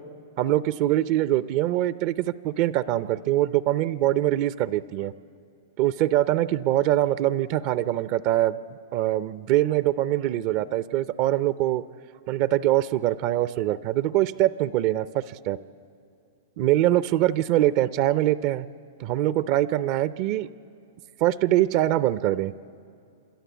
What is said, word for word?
हम लोग की शुगरी चीज़ें जो होती हैं वो एक तरीके से कोकेन का काम करती हैं, वो डोपामिन बॉडी में रिलीज़ कर देती हैं। तो उससे क्या होता है ना कि बहुत ज़्यादा मतलब मीठा खाने का मन करता है, ब्रेन में डोपामिन रिलीज़ हो जाता है, इसकी वजह से और हम लोग को मन करता है कि और शुगर खाएँ और शुगर खाएँ। तो देखो स्टेप तुमको लेना है, फर्स्ट स्टेप मेनली हम लोग शुगर किस में लेते हैं, चाय में लेते हैं। तो हम लोग को ट्राई करना है कि फर्स्ट डे ही चाय ना बंद कर दें।